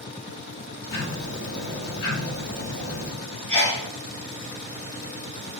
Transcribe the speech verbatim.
(no speech)